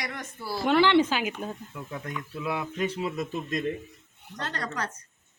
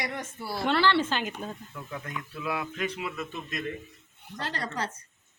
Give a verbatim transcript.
म्हणून आम्ही सांगितलं होतं. आता हे तुला फ्रेश मधलं तूप दिले. झालं का पाच?